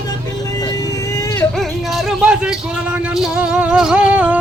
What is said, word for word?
அருமாசை குழலாங்கண்ணோ